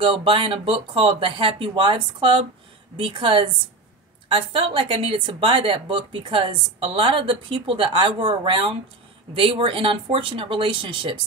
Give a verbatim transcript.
go buying a book called The Happy Wives Club, because I felt like I needed to buy that book because a lot of the people that I were around, they were in unfortunate relationships.